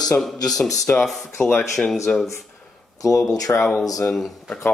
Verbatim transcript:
some just some stuff, collections of global travels and a